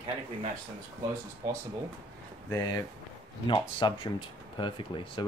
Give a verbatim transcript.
mechanically match them as close as possible, they're not subtrimmed perfectly. So